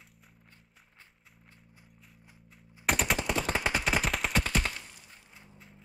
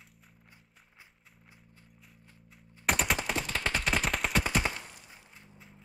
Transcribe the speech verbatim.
(no speech)